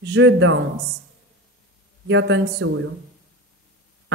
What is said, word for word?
Je danse. Я танцюю.